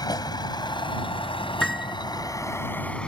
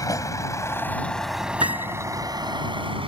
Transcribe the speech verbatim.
(no speech)